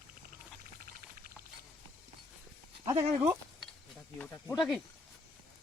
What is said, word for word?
আচ্ছা গো ওটা কি ওটা কি ওটা কি